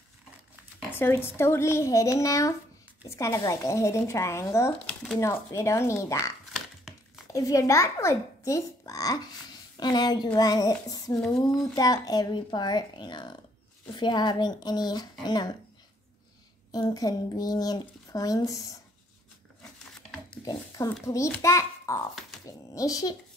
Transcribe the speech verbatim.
So it's totally hidden now. It's kind of like a hidden triangle. You know, we don't need that. If you're done with this part, and now you want to smooth out every part, you know, if you're having any, you know, inconvenient points, you can complete that off. Finish it